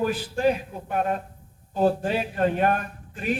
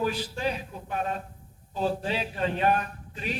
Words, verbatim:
o esterco para poder ganhar Cristo.